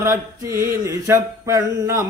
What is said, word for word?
ரச்சி நிஷப்பண்ணம்